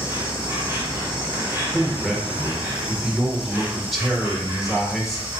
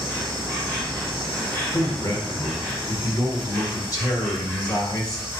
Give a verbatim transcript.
Who read me with the old look of terror in his eyes?